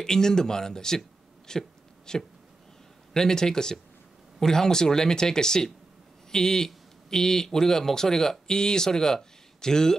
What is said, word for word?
있는데 말한다. 십, 십, 십. Let me take a sip. 우리 한국식으로 Let me take a sip. 이, 이, 우리가 목소리가, 이 소리가 저